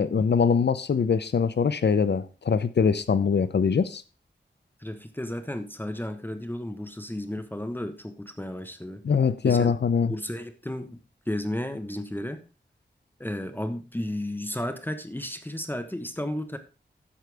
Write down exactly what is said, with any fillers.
Önlem alınmazsa bir beş sene sonra şeyde de, trafikte de İstanbul'u yakalayacağız. Trafikte zaten sadece Ankara değil oğlum. Bursa'sı, İzmir'i falan da çok uçmaya başladı. Evet yani Geçen hani Bursa'ya gittim gezmeye bizimkilere. Ee, abi bir saat kaç? İş çıkışı saati İstanbul'u